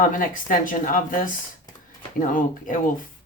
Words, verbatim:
um, an extension of this. You know, it will